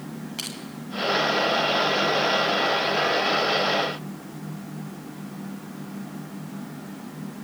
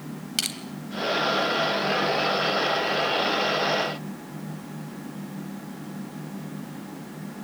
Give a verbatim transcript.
(no speech)